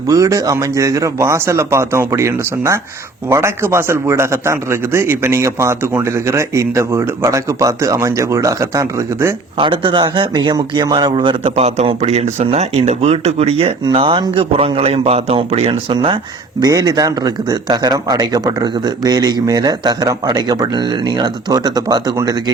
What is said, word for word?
வீடு அமைஞ்சிருக்கிற வாசலை பார்த்தோம் அப்படின்னு சொன்னால் வடக்கு வாசல் வீடாகத்தான் இருக்குது. இப்போ நீங்கள் பார்த்து கொண்டிருக்கிற இந்த வீடு வடக்கு பார்த்து அமைஞ்ச வீடாகத்தான் இருக்குது. அடுத்ததாக மிக முக்கியமான விவரத்தை பார்த்தோம் அப்படின்னு சொன்னால் இந்த வீட்டுக்குரிய நான்கு புறங்களையும் பார்த்தோம் அப்படின்னு சொன்னால் வேலி தான் இருக்குது. தகரம் அடைக்கப்பட்டிருக்குது. வேலிக்கு மேலே தகரம் அடைக்கப்பட்ட நீங்கள் அந்த தோட்டத்தை பார்த்து கொண்டிருக்கீங்க.